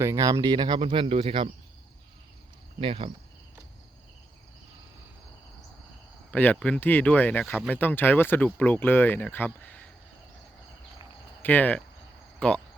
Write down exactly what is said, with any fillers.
สวยงามดีนะครับเพื่อนๆดูสิครับเนี่ยครับประหยัดพื้นที่ด้วยนะครับไม่ต้องใช้วัสดุปลูกเลยนะครับแค่เกาะ